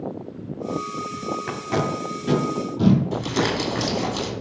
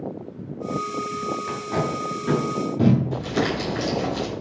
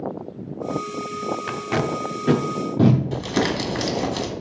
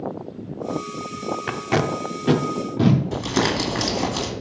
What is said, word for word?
(no speech)